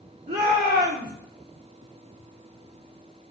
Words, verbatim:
(no speech)